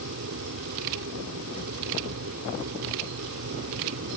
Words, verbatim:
(no speech)